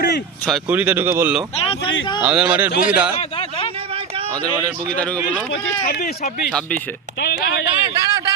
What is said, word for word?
ছয় কুড়িতে ঢুকে বললো আমাদের মাঠের বুকিদা আমাদের মাঠের বুকিদা ঢুকে বললো ছাব্বিশে